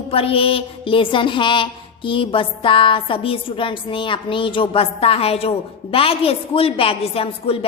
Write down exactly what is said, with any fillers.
ऊपर ये लेसन है कि बस्ता, सभी स्टूडेंट्स ने अपनी जो बस्ता है, जो बैग है, स्कूल बैग, जिसे हम स्कूल बैग